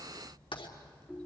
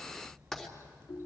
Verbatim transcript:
(no speech)